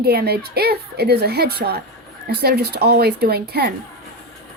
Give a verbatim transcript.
damage if it is a headshot, instead of just always doing ten.